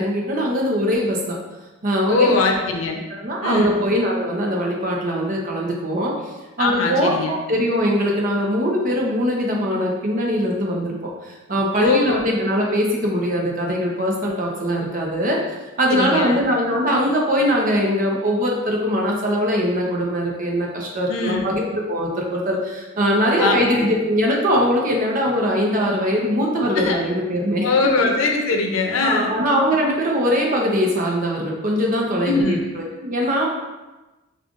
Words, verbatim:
இறங்கிட்டோம்னா, அங்கருந்து ஒரே பஸ் தான். அ ஓ! ஒரே பஸ் வார்த்தைங்க. அங்க ம். போய் நாங்க வந்து அந்த வழிபாட்டுல வந்து கலந்துக்குவோம். அங்க ஆஹா, சரிங்க. போனோனே தெரியும் எங்களுக்கு நாங்க மூணு பேரும் மூணு விதமான பின்னணியிலருந்து வந்திருப்போம். அ பள்ளியில ஓஹோ! வந்து எங்கனால பேசிக்க முடியாது. கதைகள் பர்சனல் டாக்ஸ்லாம் இருக்காது. அதனால சரிங்க. வந்து நாங்க வந்து அங்க போய் நாங்க எங்க ஒவ்வொருத்தருக்கும் மனசளவுல என்ன கொடும இருக்கு, என்ன கஷ்டம் இருக்குலாம் ம். பகிர்ந்துக்குவோம் ஒருத்தருக்கு ஒருத்தர். அ நெறைய வயது ஆமாங்க. வித்தியாசம் எனக்கும் அவங்களுக்கும் என்ன விட அவங்க ஒரு ஐந்து, ஆறு வயது மூத்தவர்கள் தான் ரெண்டு பேருமே. ஓஹோ! சரி, சரிங்க. அ. ஆ ஆனா அவங்க ரெண்டு பேரும் ஒரே பகுதியை சார்ந்தவர்கள். கொஞ்சம் தான் தொலைவு ம். வீட்டுக்கு. ஏன்னா